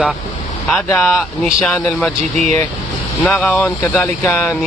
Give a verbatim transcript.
هذا نشان المسجدية، نرى كذلك